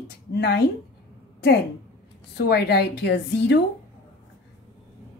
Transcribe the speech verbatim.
nine, ten. So I write here zero,